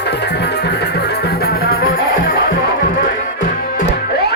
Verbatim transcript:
(no speech)